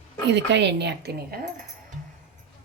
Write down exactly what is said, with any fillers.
ಇದಕ್ಕೆ ಎಣ್ಣೆ ಹಾಕ್ತೀನಿ ಈಗ.